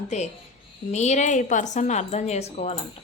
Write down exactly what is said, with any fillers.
అంతే. మీరే ఈ పర్సన్ అర్థం చేసుకోవాలంట.